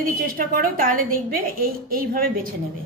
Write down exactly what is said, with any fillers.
যদি চেষ্টা করো তাহলে দেখবে এই এইভাবে বেছে নেবে।